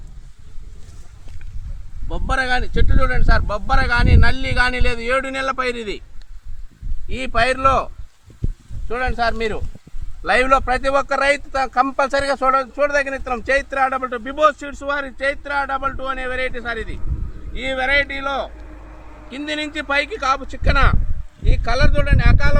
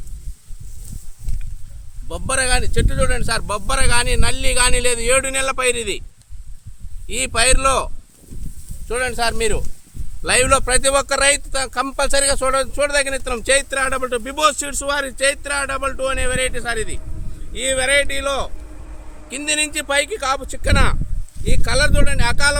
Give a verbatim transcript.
బొబ్బర కానీ చెట్టు చూడండి సార్, బొబ్బర కానీ నల్లి కానీ లేదు. ఏడు నెలల పైరు ఇది. ఈ పైరులో చూడండి సార్, మీరు లైవ్లో ప్రతి ఒక్క రైతు కంపల్సరీగా చూడ చూడదగిన విత్తనం చైత్ర డబల్ టూ, బిబోస్ సీడ్స్ వారి చైత్ర డబల్ టూ అనే వెరైటీ సార్ ఇది. ఈ వెరైటీలో కింది నుంచి పైకి కాపు చిక్కన, ఈ కలర్ చూడండి, అకాల